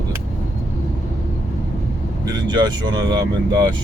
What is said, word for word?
Birinci aşı ona rağmen daha